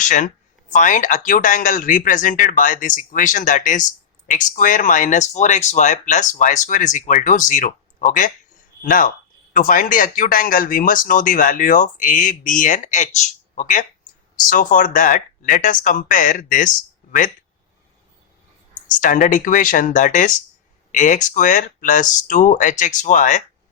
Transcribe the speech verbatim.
question, find acute angle represented by this equation, that is x square minus four x y plus y square is equal to zero. Okay. Now to find the acute angle we must know the value of A, B and H. Okay. So for that let us compare this with standard equation, that is ax square plus two h x y